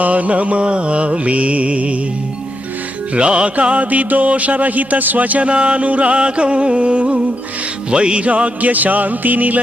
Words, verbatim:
నమామి రాగాది దోషరహిత స్వజనానురాగం వైరాగ్య శాంతి నిలయం